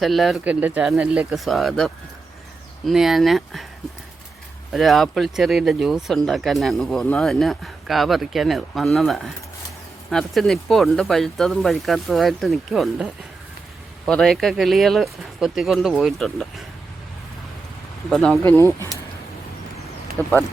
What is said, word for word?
എല്ലാവർക്കും എൻ്റെ ചാനലിലേക്ക് സ്വാഗതം. ഇന്ന് ഞാൻ ഒരു ആപ്പിൾ ചെറിയുടെ ജ്യൂസ് ഉണ്ടാക്കാനാണ് പോകുന്നത്. അതിന് കാ പറിക്കാൻ വന്നതാണ്. നിറച്ച് നിപ്പമുണ്ട്, പഴുത്തതും പഴുക്കാത്തതുമായിട്ട് നിൽക്കുന്നുണ്ട്. കുറേയൊക്കെ കിളികൾ കൊത്തിക്കൊണ്ട് പോയിട്ടുണ്ട്. അപ്പോൾ നമുക്കിനി